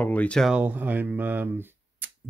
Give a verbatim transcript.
Probably tell I'm um,